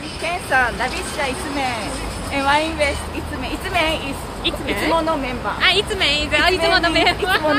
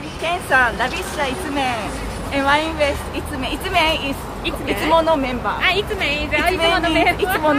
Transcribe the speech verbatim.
ケンさん、ラビッシャいつめん、ワインベースいつめん、いつめんいつものメンバー。あ、いつめんいつものメンバー。